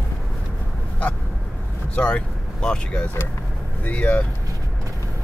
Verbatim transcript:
Ah, sorry, lost you guys there. The uh,